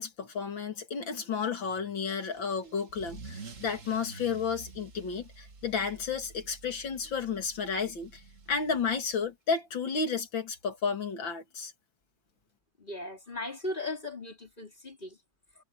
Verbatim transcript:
performance in a small hall near uh, Gokulam. The atmosphere was intimate, the dancers' expressions were mesmerizing, and the Mysore that truly respects performing arts. Yes, Mysore is a beautiful city.